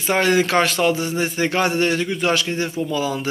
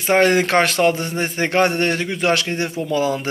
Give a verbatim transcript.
İsrail'in karşı saldırısında ise Gazze'de öteki düz aşkın hedefi bombalandı.